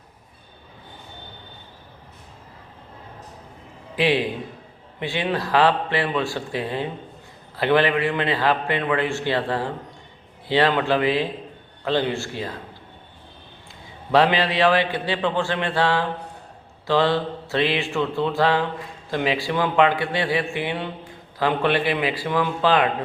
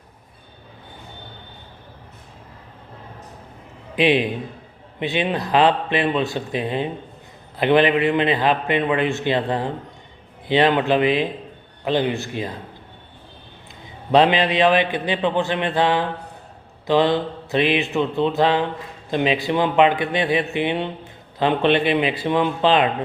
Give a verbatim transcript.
ए machine half plane बोल सकते हैं। आगे वाले वीडियो में मैंने हाफ प्लेन वर्ड यूज़ किया था, यहाँ मतलब ए अलग यूज़ किया। बाद में यहाँ दिया हुआ है कितने प्रोपोर्शन में था, तो थ्री इज टू टू था। तो मैक्सिमम पार्ट कितने थे, तीन। तो हमको लेके मैक्सिमम पार्ट